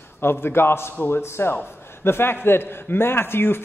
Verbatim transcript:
of the gospel itself. The fact that Matthew